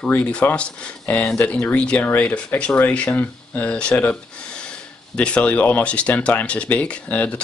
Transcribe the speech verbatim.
really fast, and that in the regenerative acceleration uh, setup this value almost is ten times as big. Uh, the